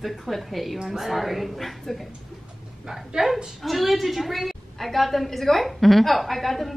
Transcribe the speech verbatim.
The clip hit you, I'm sorry. It's okay. Bye. Don't. Oh, Julia, did you bring I got them. Is it going? Mm-hmm. Oh, I got them